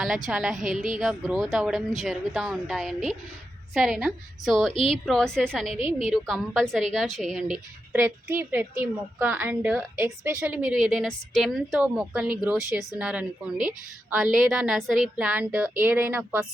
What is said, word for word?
చాలా చాలా హెల్తీగా గ్రోత్ అవ్వడం జరుగుతూ ఉంటాయండి. సరేనా? సో ఈ ప్రాసెస్ అనేది మీరు కంపల్సరీగా చేయండి. ప్రతి ప్రతి మొక్క అండ్ ఎస్పెషల్లీ మీరు ఏదైనా స్టెమ్తో మొక్కల్ని గ్రో చేస్తున్నారనుకోండి, లేదా నర్సరీ ప్లాంట్ ఏదైనా ఫస్ట్